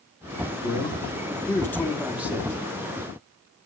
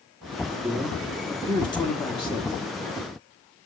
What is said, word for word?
You know, he was twenty-five cents.